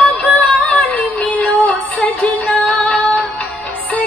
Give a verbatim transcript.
भगवान मिलो सजना।